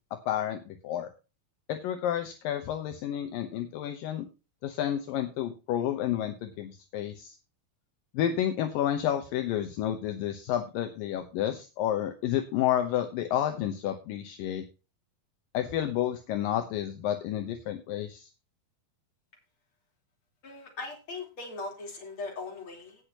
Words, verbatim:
apparent before. It requires careful listening and intuition to sense when to prove and when to give space. Do you think influential figures notice the subtlety of this, or is it more about the audience to appreciate? I feel both can notice, but in a different ways. Mm, I think they notice in their own way.